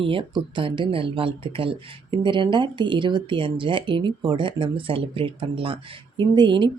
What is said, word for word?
இனிய புத்தாண்டு நல்வாழ்த்துக்கள். இந்த ரெண்டாயிரத்தி இருபத்தி அஞ்சை இனிப்போடு நம்ம செலிப்ரேட் பண்ணலாம். இந்த இனிப்பு